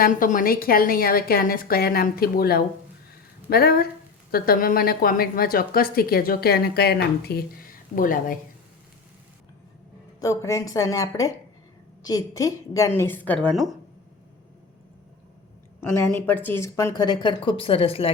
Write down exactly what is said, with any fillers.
નામ તો મને ખ્યાલ નહીં આવે કે આને કયા નામથી બોલાવું, બરાબર? તો તમે મને કોમેન્ટમાં ચોક્કસથી કહેજો કે આને કયા નામથી બોલાવાય. તો ફ્રેન્ડ્સ, આને આપણે ચીઝથી ગાર્નિશ કરવાનું, અને આની પર ચીઝ પણ ખરેખર ખૂબ સરસ લાગે.